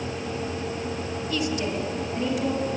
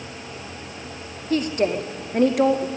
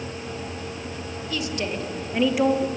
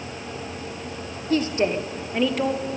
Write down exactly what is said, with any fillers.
He's dead. And he told